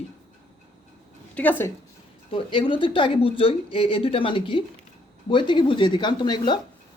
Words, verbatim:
ঠিক আছে? তো এগুলো তো একটু আগে বুঝছোই, এই দুইটা মানে কি বই থেকে বুঝিয়ে দিই, কারণ তোমরা এগুলো